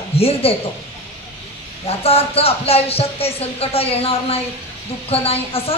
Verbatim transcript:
धीर देतो. याचा अर्थ आपल्या आयुष्यात काही संकट येणार नाही, दुःख नाही असं